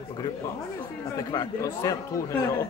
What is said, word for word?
på gruppa etter hvert, og se to hundre og åtte